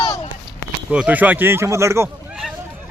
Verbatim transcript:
को तू şu an kiyin kim lड़को